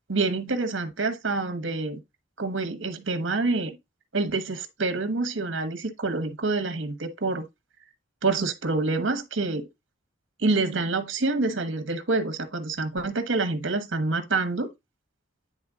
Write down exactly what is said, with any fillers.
Bien interesante hasta donde como el, el tema de el desespero emocional y psicológico de la gente por, por sus problemas que y les dan la opción de salir del juego. O sea, cuando se dan cuenta que a la gente la están matando,